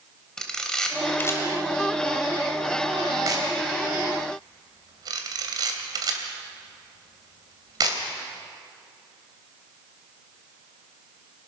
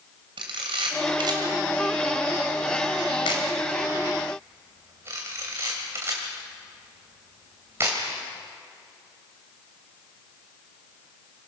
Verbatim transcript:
(no speech)